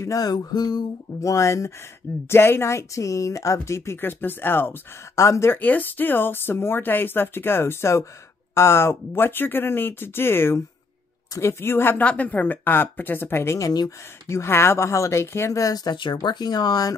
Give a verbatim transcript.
You know who won day nineteen of D P Christmas Elves. Um, there is still some more days left to go. So, uh, what you're going to need to do, if you have not been uh, participating and you, you have a holiday canvas that you're working on,